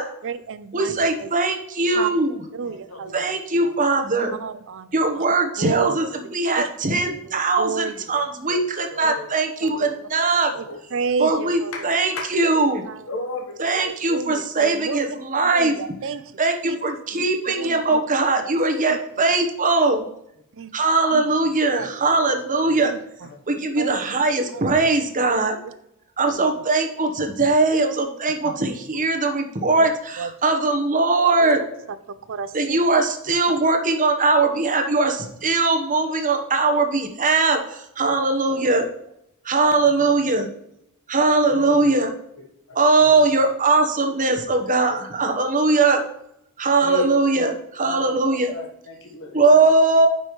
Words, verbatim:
We say thank you. Thank you, Father. Your word tells us if we had ten thousand tongues, we could not thank you enough. Lord, we thank you. Thank you for saving his life. Thank you for keeping him, oh God. You are yet faithful. Hallelujah. Hallelujah. We give you the highest praise, God. I'm so thankful today. I'm so thankful to hear the reports of the Lord. That you are still working on our behalf. You are still moving on our behalf. Hallelujah. Hallelujah. Hallelujah. Oh, your awesomeness, oh God. Hallelujah. Hallelujah. Hallelujah. Glory.